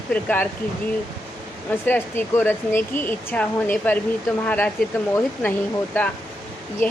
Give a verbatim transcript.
प्रकार की जीव सृष्टि को रचने की इच्छा होने पर भी तुम्हारा चित्त मोहित नहीं होता।